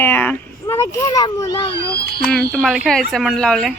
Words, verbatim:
तुम्हाला खेळायचं म्हणून लावले.